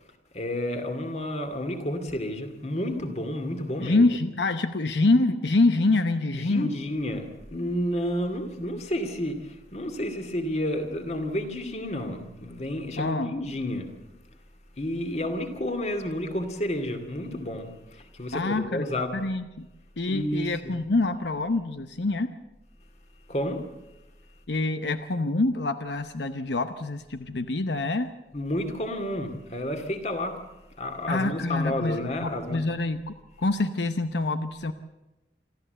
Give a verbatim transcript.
É uma, um licor de cereja, muito bom, muito bom mesmo. Gin, ah, tipo, gin, ginginha vem de gin? Gindinha. Não, não, não sei se, não sei se seria, não, não vem de gin não, vem, chama ah. gindinha. E, e é um licor mesmo, um licor de cereja, muito bom, que você ah, pode cara, usar. Diferente. E, e é comum lá para Óbidos, assim, é? Como? E é comum lá para a cidade de Óbidos esse tipo de bebida, é? Muito comum. Ela é feita lá, as ah, mais cara, famosas, pois, né? As mas olha aí, com certeza, então, Óbidos é